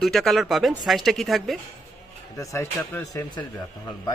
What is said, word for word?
দুইটা কালার পাবেন। সাইজটা কি থাকবে? এটা সাইজটা আপনার সেম সাইজ হবে আপনার